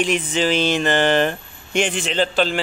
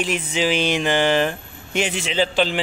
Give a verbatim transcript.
اللي زوينه يا عزيز على الطل.